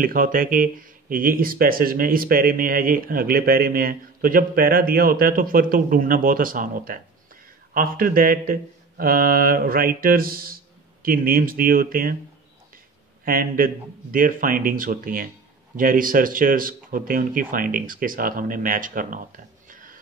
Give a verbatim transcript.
लिखा होता है कि ये इस पैसेज में, इस पैरे में है, ये अगले पैरे में है। तो जब पैरा दिया होता है तो फिर तो ढूंढना बहुत आसान होता है। आफ्टर दैट राइटर्स की नेम्स दिए होते हैं एंड देयर फाइंडिंग्स होती हैं, या रिसर्चर्स होते हैं, उनकी फाइंडिंग्स के साथ हमने मैच करना होता है।